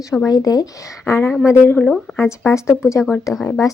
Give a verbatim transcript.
সবাই দেয়। আর আমাদের হলো আজ বাস্তব পূজা করতে হয়।